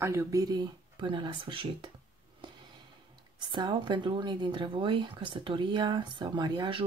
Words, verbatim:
al iubirii până la sfârșit. Sau, pentru unii dintre voi, căsătoria sau mariajul